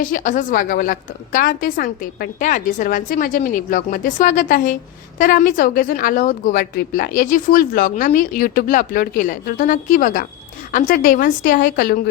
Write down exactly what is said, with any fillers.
अशी असंच वागावं लागतं का ते सांगते, पण त्याआधी सर्वांचे माझ्या मिनी ब्लॉगमध्ये स्वागत आहे. तर आम्ही चौघेजण आलो आहोत गोवा ट्रिपला. याची फुल ब्लॉग ना मी यूट्यूबला अपलोड केला आहे, तर तो नक्की बघा. आमचा डे वन स्टे आहे कलुंगी.